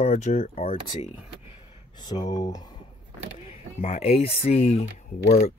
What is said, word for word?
Charger R T. So my A C worked